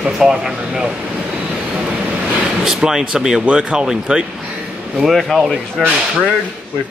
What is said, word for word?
for five hundred mil. Explain some of your work holding, Pete. The work holding is very crude. We've